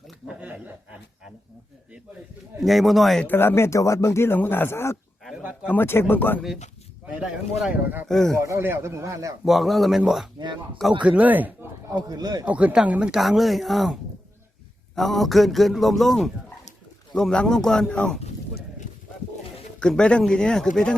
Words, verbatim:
ใหญ่บ่น้อยแต่ละเม็ดเจ้าวัดเบิ่งที่หลังหัวหน้าซักเอามาเช็คเบิ่งก่อนไปได้มันบ่ได้หรอกครับบอกแล้วแล้วทั้งหมู่บ้านแล้วบอกแล้วแล้วแม่นบ่เอาขึ้นเลยเอาขึ้นเลยเอาขึ้นตั้งให้มันกลางเลยเอาเอาเอาขึ้นขึ้นลมลงลมหลังลงก่อนเอาขึ้นไปทั้งนี้เนี่ยขึ้นไปทั้ง